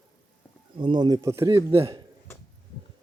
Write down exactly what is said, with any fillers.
воно не потрібне.